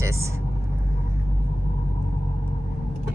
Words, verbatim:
practice.